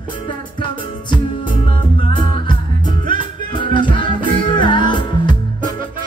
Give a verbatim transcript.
That comes to my mind.